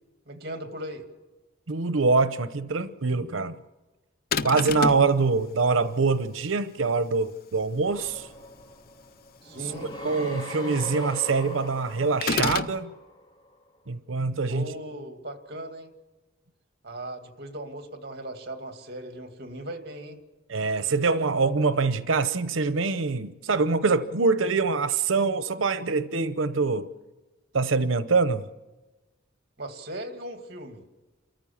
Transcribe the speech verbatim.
Como é que anda por aí? Tudo ótimo aqui, tranquilo, cara. Quase na hora do, da hora boa do dia, que é a hora do, do almoço. Sim. Escolhi um filmezinho, uma série para dar uma relaxada, enquanto a gente. Ô, bacana, hein? Ah, depois do almoço para dar uma relaxada, uma série ali, um filminho, vai bem, hein? É, você tem alguma, alguma para indicar, assim, que seja bem, sabe, alguma coisa curta ali, uma ação, só para entreter enquanto tá se alimentando? Uma série ou um filme?